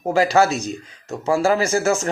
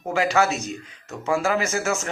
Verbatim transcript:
वो बैठा दीजिए। तो पंद्रह में से दस